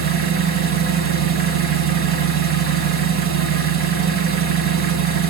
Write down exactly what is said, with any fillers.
(no speech)